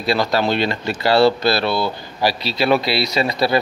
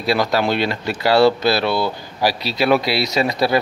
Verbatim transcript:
que no está muy bien explicado, pero aquí que lo que hice en este